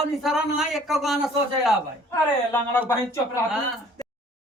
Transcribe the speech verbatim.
निसारा ना एक गाना सोचे भाई। अरे लंगड़ा भाई चुप रहा।